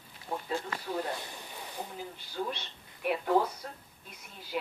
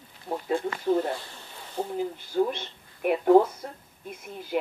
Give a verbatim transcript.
muita doçura. O menino Jesus é doce e singelo.